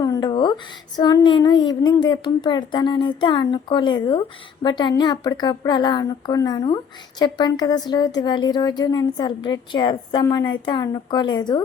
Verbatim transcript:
ఉండవు. సో నేను ఈవినింగ్ దీపం పెడతానని అయితే అనుకోలేదు, బట్ అన్నీ అప్పటికప్పుడు అలా అనుకున్నాను. చెప్పాను కదా, అసలు దివాళీ రోజు నేను సెలబ్రేట్ చేస్తామని అయితే అనుకోలేదు.